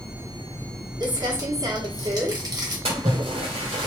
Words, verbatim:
Disgusting sound of food.